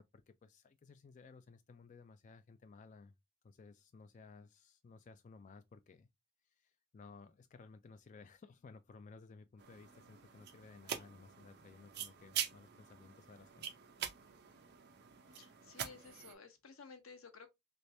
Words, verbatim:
porque, pues, hay que ser sinceros, en este mundo hay demasiada gente mala. Entonces, no seas no seas uno más, porque no es que realmente no sirve de bueno, por lo menos desde mi punto de vista, siento que no sirve de nada, nomás andar trayendo como que malos pensamientos a las cosas. Sí, es eso, es precisamente eso. Creo